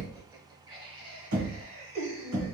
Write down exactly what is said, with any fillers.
(no speech)